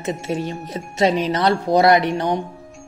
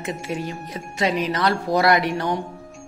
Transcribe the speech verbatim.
தெரியும் எத்தனை நாள் போராடினோம்,